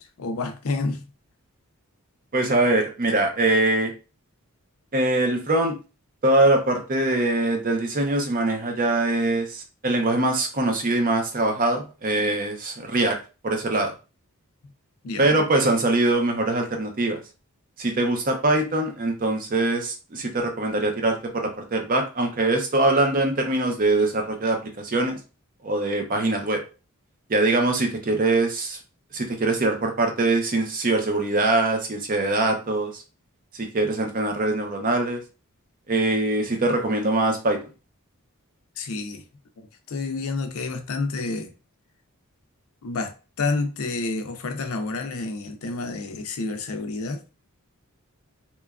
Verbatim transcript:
¿O backend? Pues a ver, mira, eh, el front, toda la parte de- del diseño se maneja ya es el lenguaje más conocido y más trabajado, es React por ese lado. Ya. Pero pues han salido mejores alternativas. Si te gusta Python, entonces sí te recomendaría tirarte por la parte del back, aunque esto hablando en términos de desarrollo de aplicaciones o de páginas web. Ya digamos, si te quieres, si te quieres tirar por parte de cien- ciberseguridad, ciencia de datos, si quieres entrenar redes neuronales, eh, sí te recomiendo más Python. Sí, estoy viendo que hay bastante, bastante ofertas laborales en el tema de ciberseguridad.